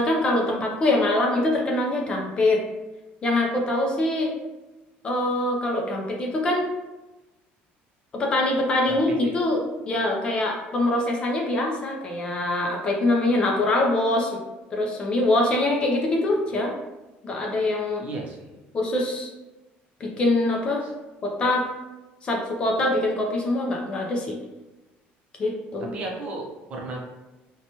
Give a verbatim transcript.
Kan kalau tempatku ya Malang itu terkenalnya dampit. Yang aku tahu sih eh, kalau dampit itu kan petani-petani Dampit itu ya kayak pemrosesannya biasa kayak apa itu namanya natural wash, terus semi wash yang kayak gitu-gitu aja. Nggak ada yang iya sih. khusus bikin apa kotak satu kota bikin kopi semua nggak nggak ada sih gitu. Tapi aku pernah